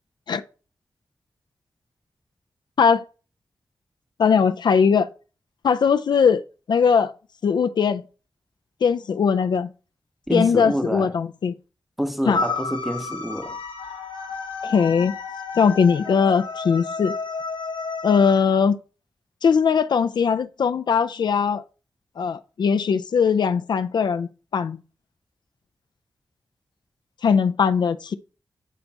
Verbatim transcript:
它，当然我猜一个，它是不是那个食物垫垫食物的那个电垫食物的啊着食物的东西？不是，它好不是电食物了。，OK，让我给你一个提示，呃，就是那个东西它是重到需要，呃，也许是两三个人搬才能搬得起。